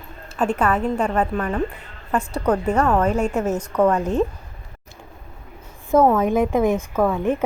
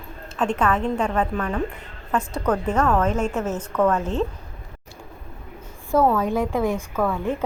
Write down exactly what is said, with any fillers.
అది కాగిన తర్వాత మనం ఫస్ట్ కొద్దిగా ఆయిల్ అయితే వేసుకోవాలి. సో ఆయిల్ అయితే వేసుకోవాలి.